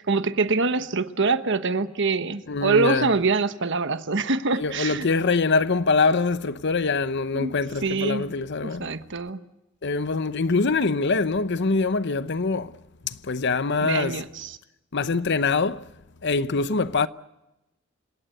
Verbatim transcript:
Como que tengo la estructura, pero tengo que... Mm, o luego ya. se me olvidan las palabras. Y, o lo quieres rellenar con palabras de estructura y ya no, no encuentras sí, qué palabra utilizar. ¿verdad? Exacto. A mí me pasa mucho. Incluso en el inglés, ¿no? Que es un idioma que ya tengo, pues ya más, más entrenado. E incluso me pasa